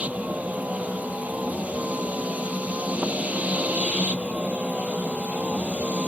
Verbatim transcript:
(no speech)